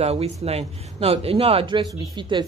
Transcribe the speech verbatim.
our waistline. Now, you know, our dress will be fitted